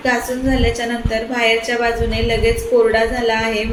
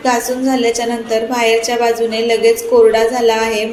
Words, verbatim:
घासून झाल्याच्या नंतर बाहेरच्या बाजूने लगेच कोरडा झाला आहे.